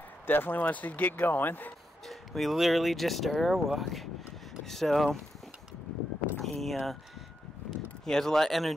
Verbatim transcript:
definitely wants to get going. We literally just started our walk, so he uh, he has a lot of energy.